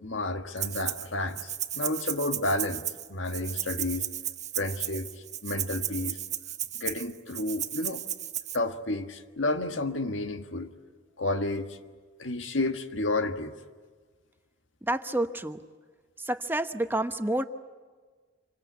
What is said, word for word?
marks and ra- ranks. Now it's about balance, managing studies, friendships, mental peace, getting through, you know, tough weeks, learning something meaningful. College reshapes priorities. That's so true. Success becomes more